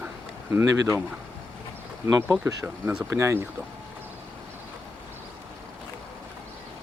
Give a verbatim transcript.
невідомо. Но поки що не зупиняє ніхто.